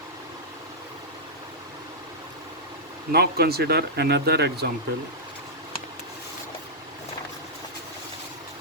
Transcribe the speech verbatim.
Now consider another example.